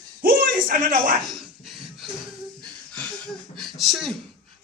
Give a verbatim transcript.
Who is another one? Shame.